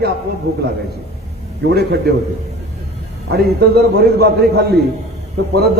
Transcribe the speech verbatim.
आपोआप भूक लागायची, एवढे खड्डे होते. आणि इथं जर बरीच भाकरी खाल्ली तर परत